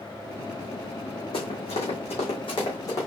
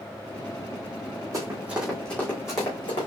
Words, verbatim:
(no speech)